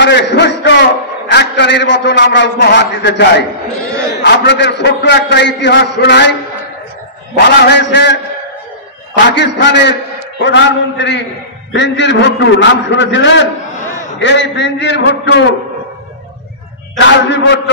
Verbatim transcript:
সুষ্ঠু একটা নির্বাচন আমরা উপহার দিতে চাই। আপনাদের ছোট্ট একটা ইতিহাস শোনাই। বলা হয়েছে পাকিস্তানের প্রধানমন্ত্রী বেনজির ভুট্টো, নাম শুনেছিলেন? এই বেনজির ভুট্টো তাজবি পড়ত।